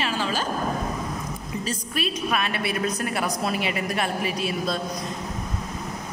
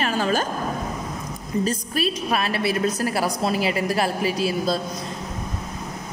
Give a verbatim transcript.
ആണ് നമ്മൾ discrete random വേരിയബിൾസിന് corresponding ആയിട്ട് എന്ത് കാൽക്കുലേറ്റ് ചെയ്യുന്നത്?